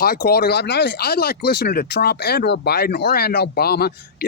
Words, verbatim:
high quality life. And I, I like listening to Trump and or Biden or and Obama.